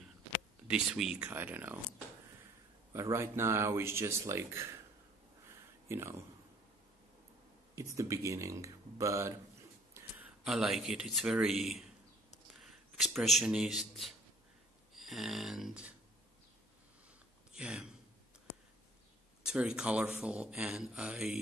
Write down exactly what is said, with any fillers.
this week, I don't know. But right now it's just like, you know, it's the beginning, but I like it. It's very expressionist, and yeah, it's very colorful, and I